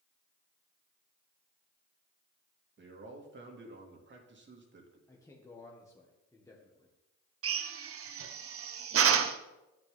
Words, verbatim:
They are all founded on the practices that... I can't go on this way, indefinitely.